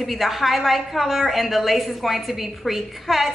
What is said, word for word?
to be the highlight color, and the lace is going to be pre-cut.